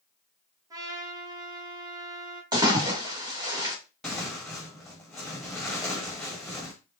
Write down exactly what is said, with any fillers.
(no speech)